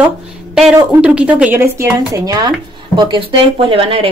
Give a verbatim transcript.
Pero un truquito que yo les quiero enseñar, porque ustedes pues le van a agregar